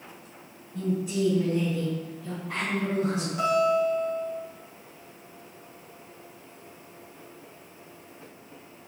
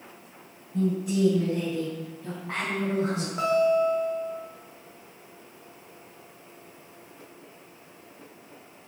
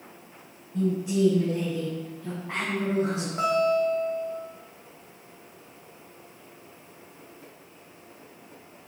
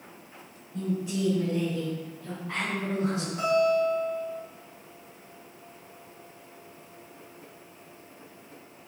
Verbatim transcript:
Indeed, milady, your admirable husband.